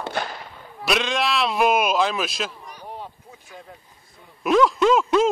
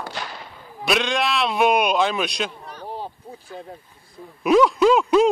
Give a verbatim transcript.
Bravo! Ai mosje.